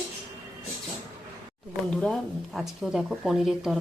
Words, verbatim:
তো বন্ধুরা আজকেও দেখো পনিরের তরকারি